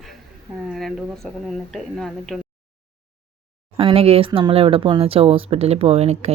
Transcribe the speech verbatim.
രണ്ട് മൂന്ന് ദിവസമൊക്കെ നിന്നിട്ട് ഇന്ന് വന്നിട്ടുണ്ട്. അങ്ങനെ കേസ് നമ്മളെവിടെ പോകുന്നത് വെച്ചാൽ ഹോസ്പിറ്റലിൽ പോകാൻ